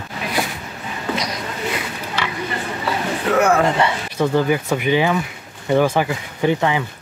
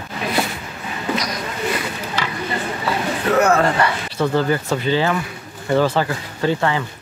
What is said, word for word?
Šitas du objektus apžiūrėjom ir dabar sako free time.